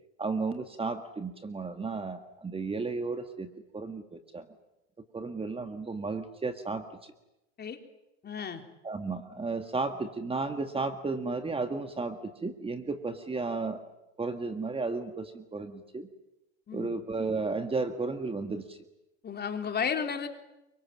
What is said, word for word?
அவங்கவங்க சாப்பிட்டுட்டு மிச்சமானதெல்லாம் அந்த இலையோட சேர்த்து குரங்குக்கு வச்சாங்க. அந்த குரங்கு எல்லாம் ரொம்ப மகிழ்ச்சியா சாப்பிட்டுச்சு. சரி. ஆ. ஆமா. அ சாப்பிட்டுச்சு. நாங்க சாப்பிட்டது மாரி அதுவும் சாப்பிட்டுச்சு. எங்க பசி அ குறைஞ்சது மாரி அதுவும் பசி குறைஞ்சுச்சு. ஒரு ம். இப்ப ஐந்து, ஆறு குரங்குகள் வந்துருச்சு. உங்க அவங்க வயிறு நெற